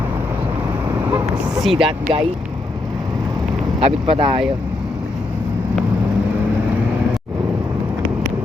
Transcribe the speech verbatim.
See that guy? Lapit pa tayo.